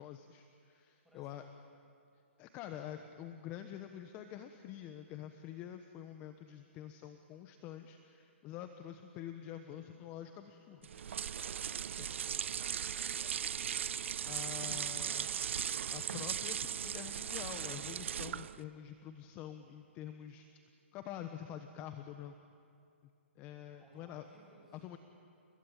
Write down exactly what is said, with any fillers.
vozes. Eu, a- é, cara, é- um grande exemplo disso é a Guerra Fria, né? A Guerra Fria foi um momento de tensão constante, mas ela trouxe um período de avanço tecnológico absurdo. A, a própria Segunda Guerra Mundial, a evolução em termos de produção, em termos. Qual é a palavra que você fala de carro, deu branco? É, não era automotivo.